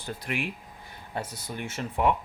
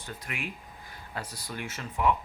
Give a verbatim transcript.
to three as the solution for